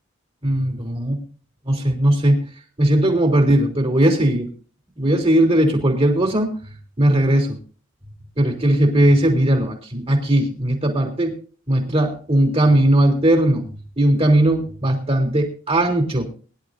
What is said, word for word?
Mm, no, no sé, no sé. Me siento como perdido, pero voy a seguir. Voy a seguir derecho. Cualquier cosa, me regreso. Pero es que el G P S, míralo, aquí, aquí, en esta parte, muestra un camino alterno y un camino bastante ancho.